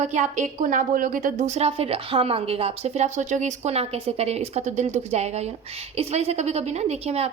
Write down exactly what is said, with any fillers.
कि आप एक को ना बोलोगे तो दूसरा फिर हाँ मांगेगा आपसे, फिर आप सोचोगे इसको ना कैसे करें, इसका तो दिल दुख जाएगा, यू नो। इस वजह से कभी कभी ना देखिए मैं